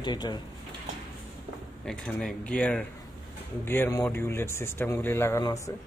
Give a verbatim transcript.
এটার এখানে gear gear মডিউলের সিস্টেমগুলি লাগানো আছে।